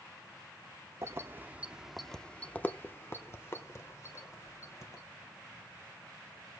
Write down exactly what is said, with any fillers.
(no speech)